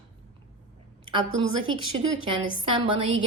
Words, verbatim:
Aklınızdaki kişi diyor ki yani sen bana iyi